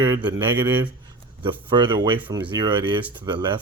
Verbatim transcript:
the negative, the further away from zero it is to the left.